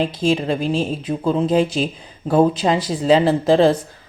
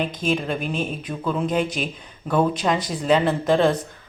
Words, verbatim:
खीर रवीने एकजीव करून घ्यायची. गहू छान शिजल्यानंतरच